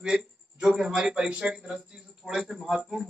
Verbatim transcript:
हुए जो कि हमारी परीक्षा की दृष्टि से थोड़े से महत्वपूर्ण